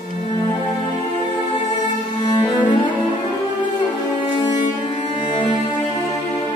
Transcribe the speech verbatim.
(no speech)